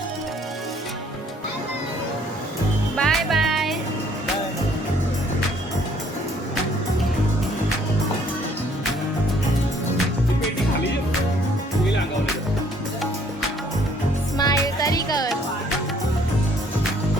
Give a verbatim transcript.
Bye bye. Smile तरी कर.